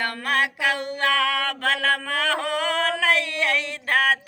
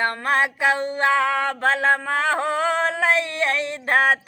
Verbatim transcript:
कौआ बलमा हो लई